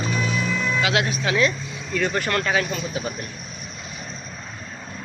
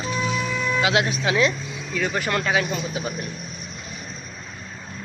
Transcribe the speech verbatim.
কাজাখস্তানে ইউরোপের সমান টাকা ইনকাম করতে পারবেন।